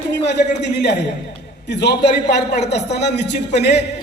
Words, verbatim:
माझ्याकडे दिलेली आहे ती जबाबदारी पार पाडत असताना निश्चितपणे